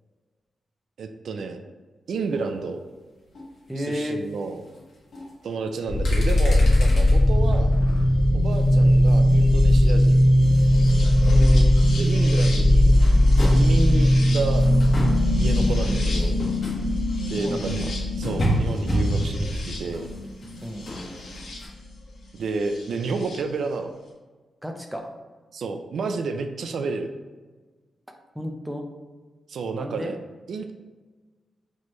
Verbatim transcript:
えっとねイングランド出身の友達なんだけど、でもなんか元はおばあちゃんがインドネシア人で、イングランドに移民に行った家の子なんだけど、でなんかね、そう日本に留学しに来てて、でで日本語ペラペラなの。ガチか。そうマジでめっちゃ喋れる。本当？そうなんかねイン